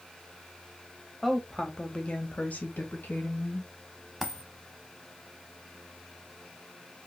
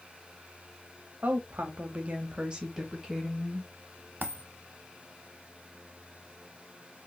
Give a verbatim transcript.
Oh, Papa, began Percy deprecatingly.